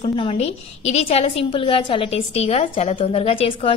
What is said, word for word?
చేసుకుంటున్నామండి. ఇది చాలా సింపుల్ గా, చాలా టేస్టీగా, చాలా తొందరగా చేసుకోవచ్చు.